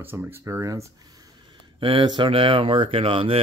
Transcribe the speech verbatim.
some experience. And so now I'm working on this.